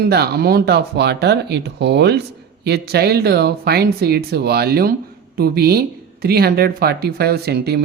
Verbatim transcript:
the amount of water it holds, a child finds its volume to be three hundred forty-five centimeters.